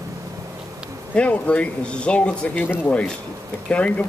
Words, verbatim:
Hail great is as old as the human race. The caring